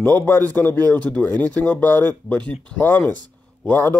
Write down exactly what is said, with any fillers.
Nobody's going to be able to do anything about it, but he promised. وَعْدَ